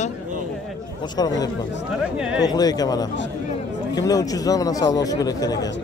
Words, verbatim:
Boshqarma deyapman. To'qli ekan mana. ikki million uch yuz dan mana savdosi bo'layotgan ekan.